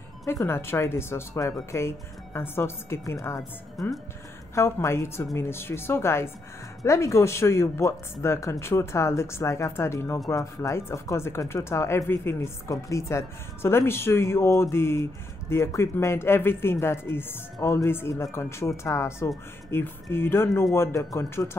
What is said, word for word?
Make una try to subscribe, okay, and stop skipping ads. Hmm? Help my YouTube ministry. So guys, let me go show you what the control tower looks like after the inaugural flight. Of course, the control tower, everything is completed. So let me show you all the the equipment, everything that is always in the control tower. So if you don't know what the control tower